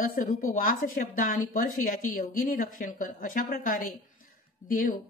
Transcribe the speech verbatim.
अस रूप वास शब्द आणि पर्श याचे योगिनी रक्षण कर. अशा प्रकारे देव